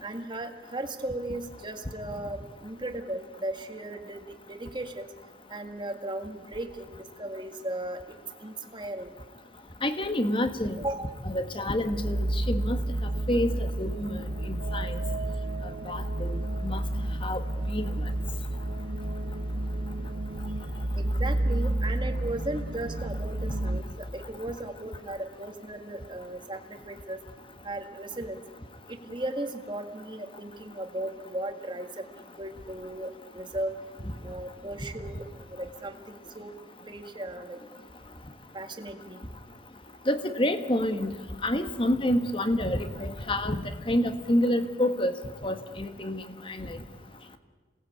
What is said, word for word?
And her, her story is just uh, incredible. The sheer ded- dedications and uh, groundbreaking discoveries, uh, it's inspiring. I can imagine uh, the challenges she must have faced as a woman in science uh, back then must have been immense. Exactly, and it wasn't just about the science, it was about her personal uh, sacrifices, her resilience. It really got me uh, thinking about what drives a people to reserve, uh, pursue like something so passion, like passionately. That's a great point. I sometimes wonder if I have that kind of singular focus for anything in my life.